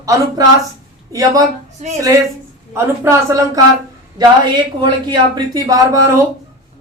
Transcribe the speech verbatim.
अनुप्रास, यमक, श्लेष, अनुप्रास अलंकार, जहाँ एक वर्ण की आवृत्ति बार बार हो